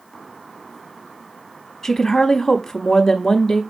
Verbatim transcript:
She could hardly hope for more than one day